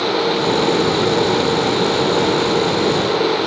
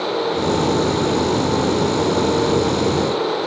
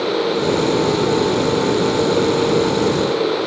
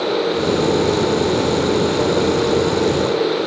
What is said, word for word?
(no speech)